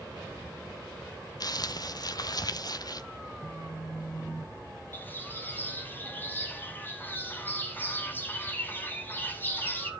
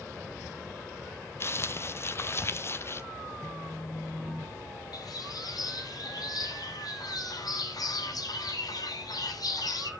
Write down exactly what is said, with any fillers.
(no speech)